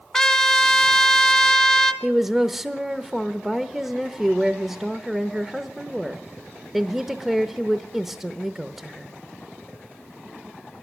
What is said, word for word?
He was no sooner informed by his nephew where his daughter and her husband were, than he declared he would instantly go to her.